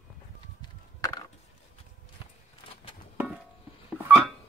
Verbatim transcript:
(no speech)